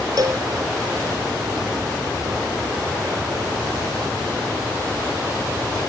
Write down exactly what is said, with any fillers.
(no speech)